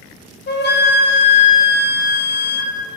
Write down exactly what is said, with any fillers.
(no speech)